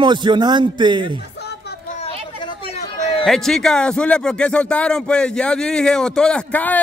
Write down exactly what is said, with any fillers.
Emocionante. ¿Qué pasó, papá? ¿Por qué lo tiran, pues? Eh, chicas azules, ¿por qué soltaron? Pues ya dije, o todas caen.